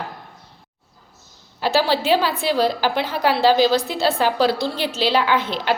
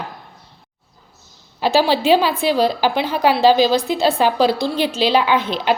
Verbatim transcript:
आता मध्यम आचेवर आपण हा कांदा व्यवस्थित असा परतून घेतलेला आहे.